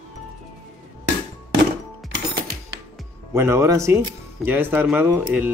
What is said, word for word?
Bueno, ahora sí, ya está armado el